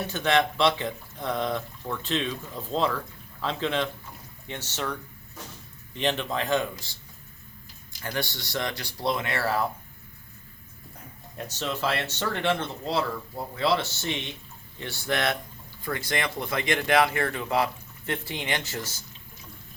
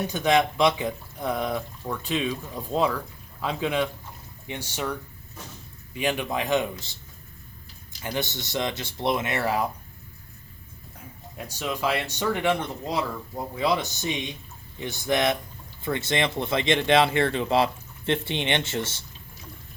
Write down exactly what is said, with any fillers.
Into that bucket uh, or tube of water, I'm going to insert the end of my hose. And this is uh, just blowing air out. And so if I insert it under the water, what we ought to see is that, for example, if I get it down here to about fifteen inches,